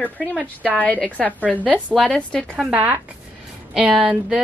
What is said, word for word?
pretty much died, except for this lettuce did come back, and this